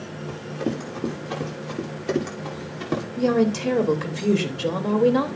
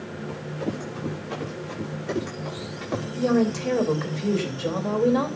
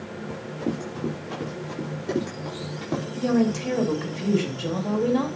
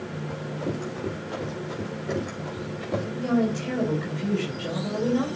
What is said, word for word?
We are in terrible confusion, John, are we not?